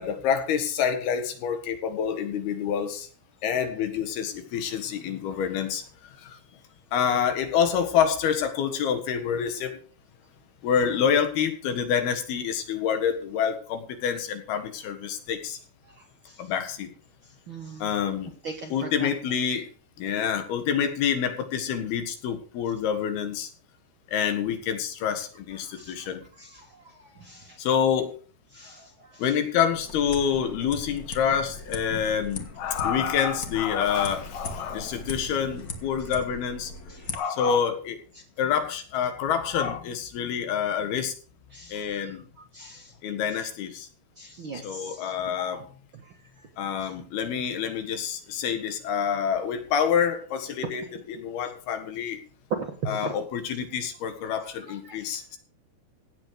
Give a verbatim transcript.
The practice sidelines more capable individuals and reduces efficiency in governance. Uh, it also fosters a culture of favoritism where loyalty to the dynasty is rewarded while competence and public service takes a backseat. Mm. Um, It's taken for granted. ultimately, yeah, ultimately, nepotism leads to poor governance and weakens trust in the institution. So, when it comes to losing trust and weakens the uh, institution, poor governance, so it, eruption, uh, corruption is really a risk in in dynasties. So Yes. uh, um, let me let me just say this: uh, with power consolidated in one family, uh, opportunities for corruption increase